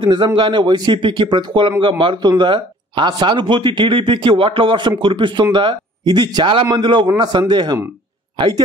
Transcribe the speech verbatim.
నిజంగానే వైసీపీకి ప్రతికూలంగా మారుతుందా? ఆ సానుభూతి టీడీపీకి ఓట్ల వర్షం కురిపిస్తుందా? ఇది చాలా మందిలో ఉన్న సందేహం. అయితే